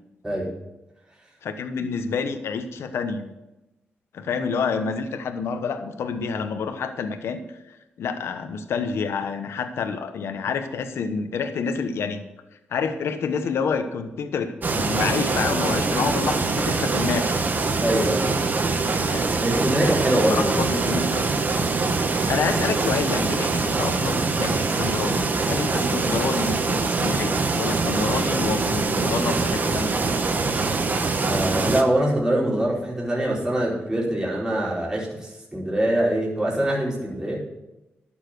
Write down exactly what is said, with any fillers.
ايوه. فكان بالنسبه لي عيشه تانية. انت فاهم اللي هو ما زلت لحد النهارده لا مرتبط بيها لما بروح حتى المكان. لا نوستالجيا يعني حتى ال- يعني عارف تحس ان ريحه الناس اللي يعني عارف ريحه الناس اللي هو كنت انت بت- عايش معاهم وعايش معاهم لحظه انت فاهمان. ايوه الكليه كانت حلوه برضه. انا عايز اسالك سؤال يعني اتكلمت عن التجارب آه، لا هو انا اسكندراني متغرب في حته ثانيه، بس انا كبرت يعني انا عشت في اسكندريه. ايه هو اصلا اهلي من اسكندريه،